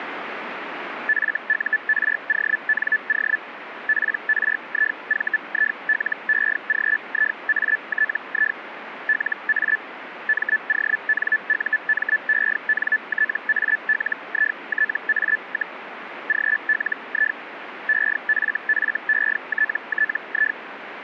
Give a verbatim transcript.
(no speech)